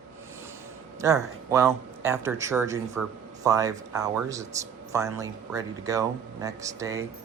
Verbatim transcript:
Alright, well, after charging for five hours, it's finally ready to go. Next day,